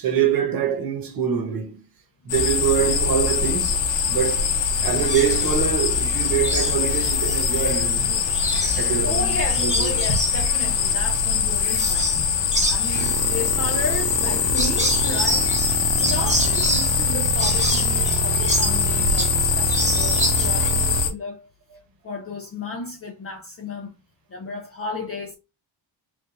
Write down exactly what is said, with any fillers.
celebrate that in school only. They will provide you all the things, but as a day scholar, if you get that holidays, you can enjoy everything at your Oh home. yes, No oh worries. yes, definitely. That's one golden point. I mean, day scholars like me, right? We also used to look forward to for the coming days of these festivals, right? We used to look for those months with maximum number of holidays